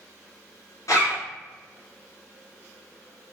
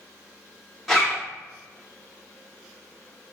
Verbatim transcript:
(no speech)